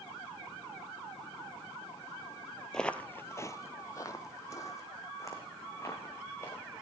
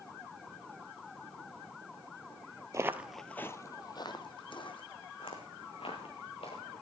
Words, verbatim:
(no speech)